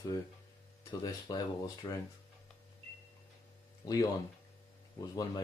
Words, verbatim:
to, to this level of strength. Leon was one of my